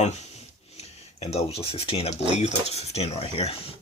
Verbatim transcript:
and that was a fifteen, I believe. That's a fifteen right here.